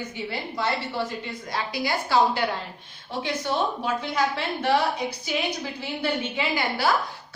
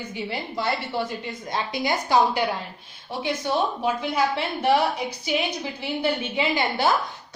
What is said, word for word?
is given. Why? Because it is acting as counter ion. Okay, so what will happen? The exchange between the ligand and the